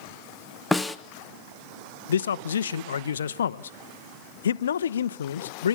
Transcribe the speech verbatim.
This opposition argues as follows. Hypnotic influence brings